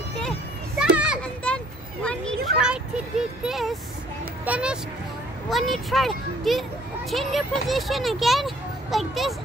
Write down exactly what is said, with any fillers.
And then when you try to do this, then it's when you try to do change your position again, like this.